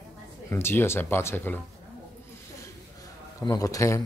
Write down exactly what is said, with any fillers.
唔止啊，成八尺噶啦。咁啊個廳